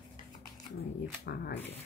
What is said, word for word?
Aí, paga.